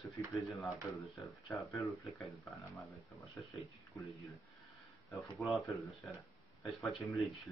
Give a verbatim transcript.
să fii prezent la apelul de seară. Făcea apelul, plecai după aia, n-am mai avut, așa și aici, cu legile. Au făcut la apelul de seară. Hai să facem legi.